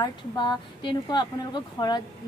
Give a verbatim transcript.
বা তেনেকুৱা আপোনালোকৰ ঘৰত